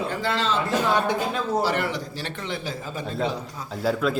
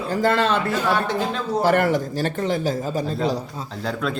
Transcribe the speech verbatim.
എന്താണ് പറയാനുള്ളത്? നിനക്കുള്ളതല്ല എല്ലാവർക്കും